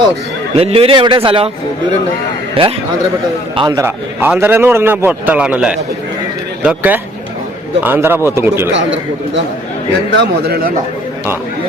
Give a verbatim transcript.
നെല്ലൂര് എവിടെ സ്ഥലം? ഏ ആന്ധ്ര. ആന്ധ്ര എന്ന് പറഞ്ഞ പൊട്ടളാണല്ലേ ഇതൊക്കെ? ആന്ധ്ര പോത്തും കുട്ടികൾ. ആ